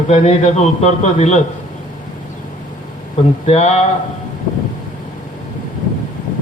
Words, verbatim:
त्यांनी त्याचं उत्तर तर दिलंच, पण त्या